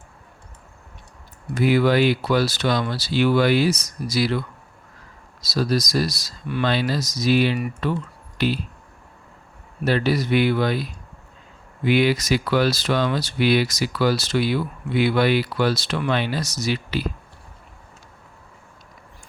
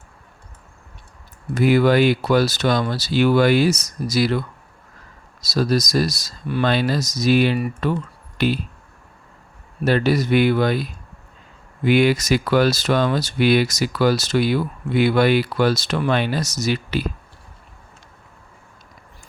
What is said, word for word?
Vy equals to how much? Uy is zero. So this is minus g into t, that is Vy. Vx equals to how much? Vx equals to u. Vy equals to minus gt.